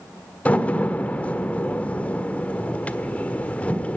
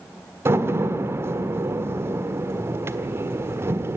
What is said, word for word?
(no speech)